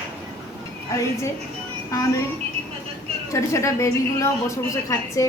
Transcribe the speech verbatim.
আর এই যে আমাদের ছোটো ছোটো বেবিগুলো বসে বসে খাচ্ছে।